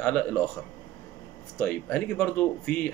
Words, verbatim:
على الاخر. طيب هنيجي برضو في